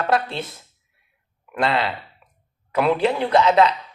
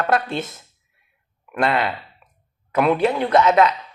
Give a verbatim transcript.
praktis. Nah, kemudian juga ada